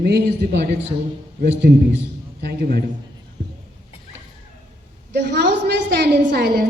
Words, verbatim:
May his departed soul rest in peace. Thank you, madam. The House may stand in silence.